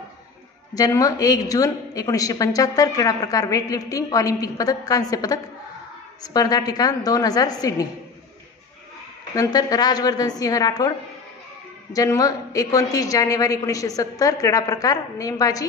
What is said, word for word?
जन्म एक जून एकोणीसशे पंच्याहत्तर. क्रीडा प्रकार वेटलिफ्टिंग. ऑलिम्पिक पदक कांस्य पदक. स्पर्धा ठिकाण दोन हजार सिडनी. नंतर राजवर्धन सिंह राठोड. जन्म एकोणतीस जानेवारी एकोणीसशे सत्तर. क्रीडा प्रकार नेमबाजी.